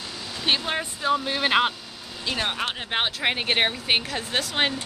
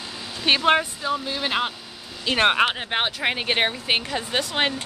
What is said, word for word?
People are still moving out, you know, out and about trying to get everything, because this one